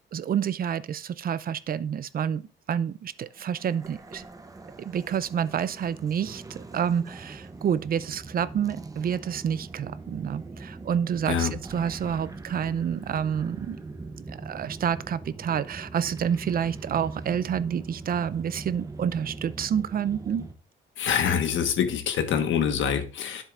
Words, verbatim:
S Unsicherheit ist total Verständnis. Man man st Verständnis because man weiß halt nicht, ähm, gut, wird es klappen, wird es nicht klappen, ne? Und du sagst Ja. jetzt, du hast überhaupt kein, ähm, äh, Startkapital. Hast du denn vielleicht auch Eltern, die dich da 'n bisschen unterstützen könnten? Nein, nein, dieses wirklich Klettern ohne Seil.